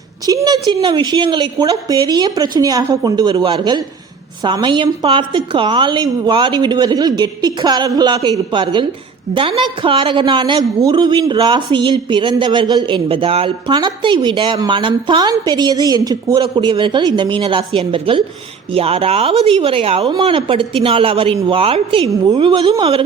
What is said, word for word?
சின்ன சின்ன விஷயங்களை கூட பெரிய பிரச்சனையாக கொண்டு வருவார்கள். சமயம் பார்த்து காலை வாரி விடுவர்கள் கெட்டிக்காரர்களாக இருப்பார்கள். தனகாரகனான குருவின் ராசியில் பிறந்தவர்கள் என்பதால் பணத்தை விட மனம்தான் பெரியது என்று கூறக்கூடியவர்கள் இந்த மீனராசி அன்பர்கள். யாராவது இவரை அவமானப்படுத்தினால் அவரின் வாழ்க்கை முழுவதும் அவர்கள்